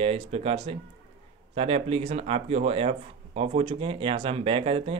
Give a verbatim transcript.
है। इस प्रकार से सारे एप्लीकेशन आपके हो ऐप ऑफ हो चुके हैं। यहाँ से हम बैक आ जाते हैं